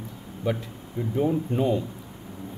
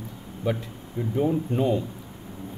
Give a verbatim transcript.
but you don't know